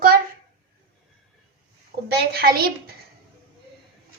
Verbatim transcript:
سكر، كوباية حليب،